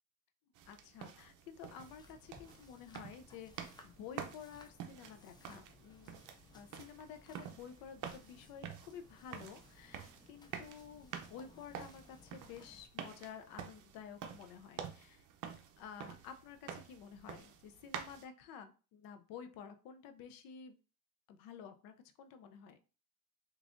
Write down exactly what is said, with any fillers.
আচ্ছা। কিন্তু আমার কাছে কিন্তু মনে হয় যে বই পড়া আর সিনেমা দেখা উম আ সিনেমা দেখা এবং বই পড়া দুটো বিষয় খুবই ভালো। কিন্তু বই পড়াটা আমার কাছে বেশ মজার, আনন্দদায়ক মনে হয়। আ আপনার কাছে কি মনে হয় যে সিনেমা দেখা না বই পড়া কোনটা বেশি ভালো? আপনার কাছে কোনটা মনে হয়?